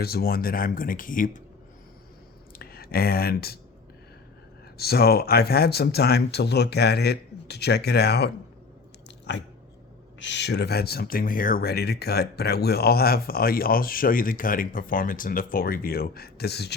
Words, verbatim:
is the one that I'm going to keep. And so I've had some time to look at it, to check it out. I should have had something here ready to cut, but I will. I'll have, I'll, I'll show you the cutting performance in the full review. This is just